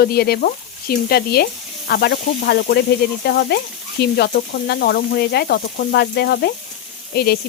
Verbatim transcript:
দিয়ে দেব। শিমটা দিয়ে আবারও খুব ভালো করে ভেজে নিতে হবে। শিম যতক্ষণ না নরম হয়ে যায় ততক্ষণ ভাজতে হবে। এই রেসিপি